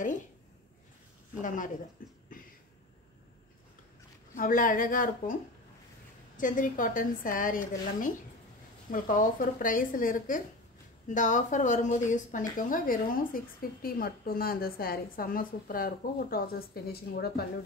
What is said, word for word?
இந்த மாதிரி தான் அவ்வளோ அழகாக இருக்கும். செந்திரி காட்டன் சாரீ இது எல்லாமே உங்களுக்கு ஆஃபர் ப்ரைஸில் இருக்குது. இந்த ஆஃபர் வரும்போது யூஸ் பண்ணிக்கோங்க. வெறும் சிக்ஸ் ஃபிஃப்டி மட்டும்தான் இந்த சாரீ. செம்ம சூப்பராக இருக்கும். ஒரு டாசஸ் ஃபினிஷிங் கூட பல்லு